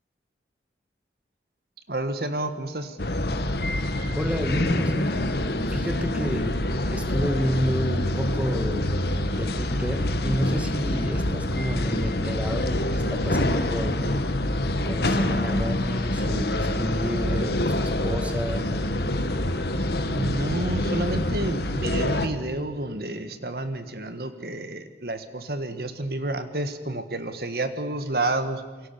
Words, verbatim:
Hola Luciano, ¿cómo estás? Hola, bien. Fíjate que estuve viendo un poco de fútbol y no sé si estás como medio enterado de lo que está pasando con, con Selena Gómez y Justin Bieber, con su esposa. No, solamente miré un video donde estaban mencionando que la esposa de Justin Bieber antes como que lo seguía a todos lados